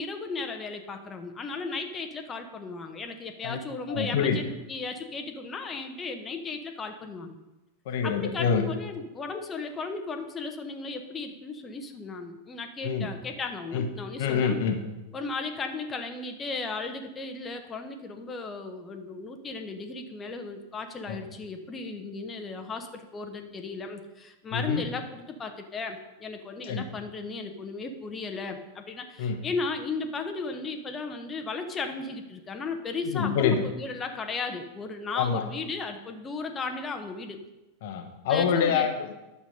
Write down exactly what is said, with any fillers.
இரவு நேர வேலை பார்க்குறவங்க. அதனால நைட் டயத்தில கால் பண்ணுவாங்க. எனக்கு எப்பயாச்சும் ரொம்ப புரியுது. எமர்ஜென்சியாச்சும் கேட்டுக்கணும்னா, என்கிட்ட நைட் டயத்தில கால் பண்ணுவாங்க. அப்படி புரியுது. ம். காட்டும்போது உடம்பு சொல்லு குழந்தைக்கு உடம்பு சரியில்ல சொன்னீங்களே எப்படி இருக்குன்னு சொல்லி சொன்னாங்க. நான் கேட்டேன் ம். கேட்டாங்க அவங்க. ம். நான் உடனே ம், சொன்னேன். ம், ம். ஒரு மாரி கண்ணு கலங்கிட்டு, அழுதுகிட்டு, "இல்ல குழந்தைக்கு ரொம்ப நூத்தி ரெண்டு டிகிரிக்கு மேல காய்ச்சல் ஓ! ஆயிடுச்சு. எப்படி இங்கேன்னு ஹாஸ்பிட்டல் போறதுன்னு தெரியல. மருந்து ம்ஹ்ம். எல்லாம் குடுத்து பார்த்துட்டேன். எனக்கு வந்து என்ன சரி. பண்றதுன்னு எனக்கு ஒண்ணுமே புரியல." அப்படின்னா ம். ஏன்னா இந்த பகுதி வந்து இப்ப தான் வந்து வளர்ச்சி அடைஞ்சுகிட்டு இருக்கு. அதனால பெருசா ம். அக்கம் புரியுது. பக்கம் வீடெல்லாம் கிடையாது. ஒரு நான் ஆமா. ஒரு வீடு, அது கொஞ்சம் தூரம் தாண்டி தான் அவங்க வீடு. ஆ. அவங்களுடைய எப்பயாச்சும்